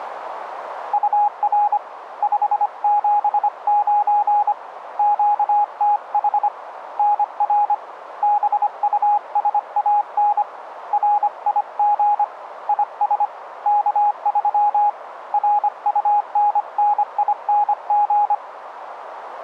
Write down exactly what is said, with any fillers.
(no speech)